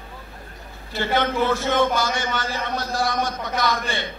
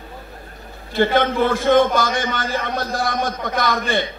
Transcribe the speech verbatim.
chicken गोश्त पागे माजे अमल दरामद पकार दे